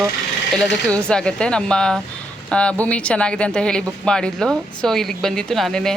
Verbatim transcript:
ಎಲ್ಲದಕ್ಕೂ ಯೂಸ್ ಆಗುತ್ತೆ. ನಮ್ಮ ಭೂಮಿ ಚೆನ್ನಾಗಿದೆ ಅಂತ ಹೇಳಿ ಬುಕ್ ಮಾಡಿದ್ಲು. ಸೊ ಇಲ್ಲಿಗೆ ಬಂದಿತ್ತು ನಾನೇ